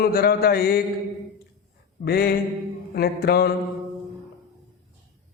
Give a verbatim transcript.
ધરાવતા એક, બે અને ત્રણ